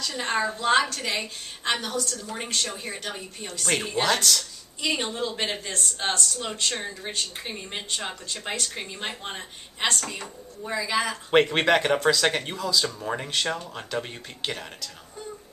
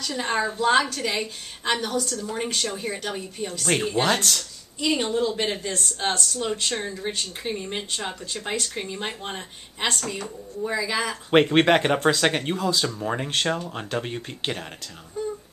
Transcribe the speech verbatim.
Our vlog today. I'm the host of the morning show here at W P O C. Wait, what? Eating a little bit of this uh, slow-churned, rich and creamy mint chocolate chip ice cream. You might want to ask me where I got it. Wait, can we back it up for a second? You host a morning show on W P? Get out of town.